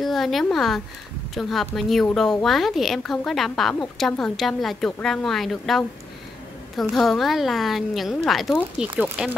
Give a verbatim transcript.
Chứ nếu mà trường hợp mà nhiều đồ quá thì em không có đảm bảo một trăm phần trăm là chuột ra ngoài được đâu. Thường thường á, là những loại thuốc diệt chuột em